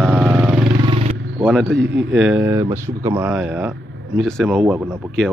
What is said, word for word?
wanahitaji e, mashuka kama haya. Nimeshasema huwa kunapokea